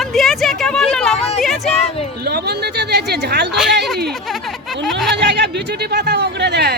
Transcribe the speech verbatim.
দিয়েছে কে বললো লবণ দিয়েছে? লবণ দিয়েছে, ঝাল তো দেয়নি। অন্য অন্য জায়গায় বিছুটি পাতা ওগড়ে দেয়।